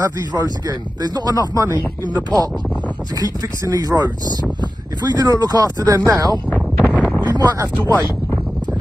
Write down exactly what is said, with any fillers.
have these roads again. There's not enough money in the pot to keep fixing these roads. If we do not look after them now, we might have to wait